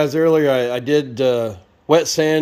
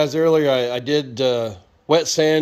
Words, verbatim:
As earlier, I, I did uh, wet sand